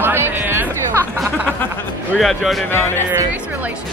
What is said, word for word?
Hi, man. We got Jordan on here. They're in a serious relationship.